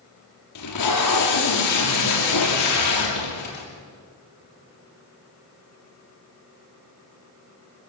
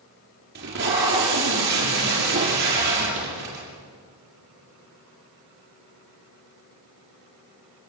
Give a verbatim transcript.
(no speech)